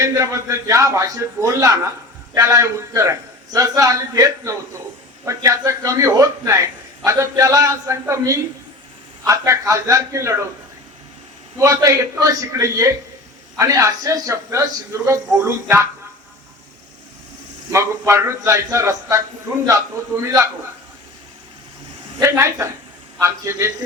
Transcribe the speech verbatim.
बद्दल ज्या भाषेत बोलला ना त्याला हे उत्तर आहे. सहसा आम्ही देत नव्हतो पण त्याचं कमी होत नाही. आता त्याला सांगतो मी आता खासदारकी लढवतो, तू आता येतो इकडे ये आणि असे शब्द सिंधुदुर्गात बोलून दाखव. मग परळूत जायचा रस्ता कुठून जातो तुम्ही दाखवा. हे नाही काय आमचे नेते